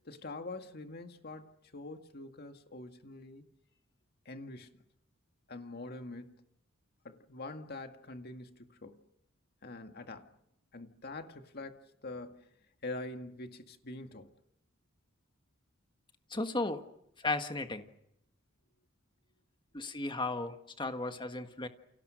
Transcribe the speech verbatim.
The Star Wars remains what George Lucas originally envisioned, a modern myth, but one that continues to grow and adapt. And that reflects the era in which it's being told. It's also fascinating to see how Star Wars has influ-